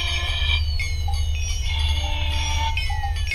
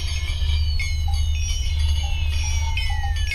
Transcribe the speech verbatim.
(no speech)